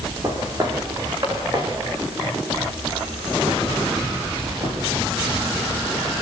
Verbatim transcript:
(no speech)